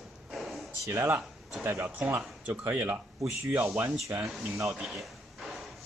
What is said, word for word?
起来了就代表通了就可以了，不需要完全拧到底。